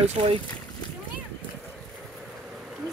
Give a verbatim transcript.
Closely.